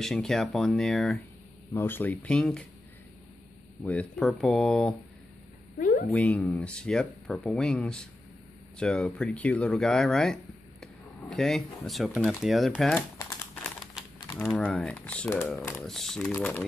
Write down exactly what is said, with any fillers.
cap on there, mostly pink with purple wings. wings. Yep, purple wings. So pretty cute little guy, right? Okay, let's open up the other pack. All right, so let's see what we